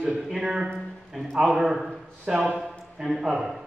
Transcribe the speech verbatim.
of inner and outer, self and other.